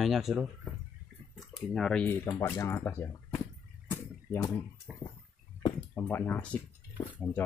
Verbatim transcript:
nya seluruh nyari tempat yang atas ya, yang tempatnya asik.